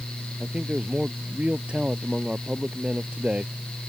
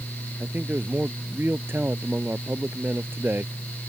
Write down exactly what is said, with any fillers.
I think there is more real talent among our public men of today